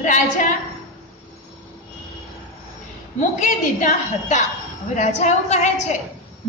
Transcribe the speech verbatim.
રાજા મૂકી દીધા હતા. હવે રાજા એવું કહે છે